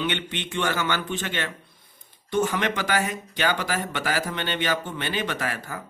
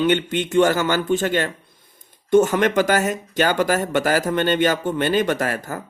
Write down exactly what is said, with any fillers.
Angle P Q R का मान पूछा गया है। तो हमें पता है, क्या पता है, बताया था मैंने अभी आपको, मैंने बताया था